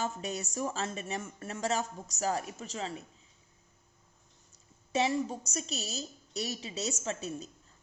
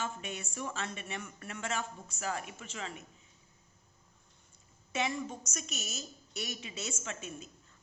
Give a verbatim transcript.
of days and number of books are. ఇప్పుడు చూడండి, ten బుక్స్కి ఎయిట్ డేస్ పట్టింది.